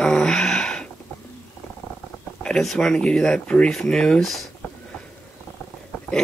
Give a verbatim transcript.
Uh, I just wanted to give you that brief news.